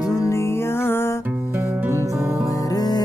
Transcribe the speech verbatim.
दुनिया